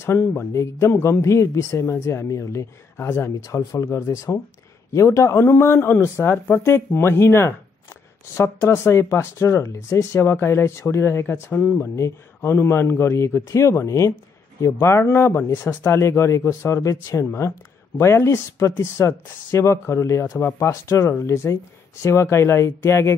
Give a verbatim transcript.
छन् भन्ने एकदम गम्भीर विषयमा चाहिँ हामीहरूले आज हामी छलफल गर्दैछौँ। एउटा अनुमान अनुसार प्रत्येक महिना सत्र सय पास्टरहरूले चाहिँ सेवाकाईलाई छोडिरहेका छन् भन्ने अनुमान गरिएको थियो भने यो बार्ना भन्ने संस्थाले गरेको सर्वेक्षणमा बयालीस प्रतिशत सेवकहरूले अथवा पास्टरहरूले चाहिँ सेवाकाईलाई त्यागे